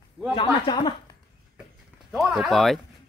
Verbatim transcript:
chó mà chó mà chó lại bơi